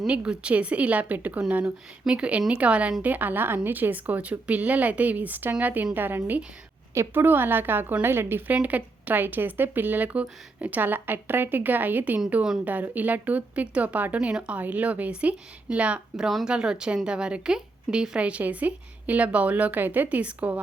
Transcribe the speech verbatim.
అన్నీ గుచ్చేసి ఇలా పెట్టుకున్నాను. మీకు ఎన్ని కావాలంటే అలా అన్నీ చేసుకోవచ్చు. పిల్లలైతే ఇవి ఇష్టంగా తింటారండి. ఎప్పుడూ అలా కాకుండా ఇలా డిఫరెంట్గా ట్రై చేస్తే పిల్లలకు చాలా అట్రాక్టివ్గా అయ్యి తింటూ ఉంటారు. ఇలా టూత్ పిక్తో పాటు నేను ఆయిల్లో వేసి ఇలా బ్రౌన్ కలర్ వచ్చేంత వరకు డీప్ ఫ్రై చేసి ఇలా బౌల్లోకి అయితే తీసుకోవాలి.